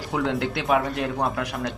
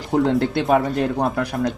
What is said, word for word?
খুলবেন দেখতে পারবেন যে এরকম আপনার সামনে